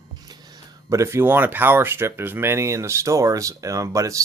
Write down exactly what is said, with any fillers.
But if you want a power strip, there's many in the stores, um, but it's